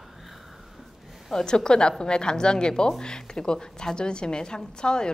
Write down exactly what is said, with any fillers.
어, 좋고 나쁨의 감정 기복, 그리고 자존심의 상처,